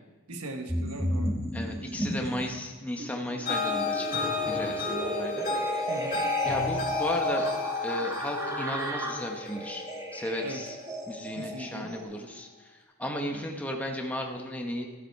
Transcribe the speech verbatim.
Bir senede çıktı değil mi? Doğru. Evet, ikisi de Mayıs, Nisan-Mayıs aylarında çıktı. Güzel senaryoyla. Ya bu, bu arada e, halk inanılmaz güzel bir filmdir. Severiz. Evet. Müziğini şahane buluruz. Ama Infinity War bence Marvel'ın en iyi